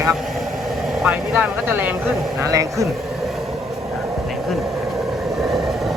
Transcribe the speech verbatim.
ครับไฟที่ได้มันก็จะแรงขึ้นนะแรงขึ้นแรงขึ้น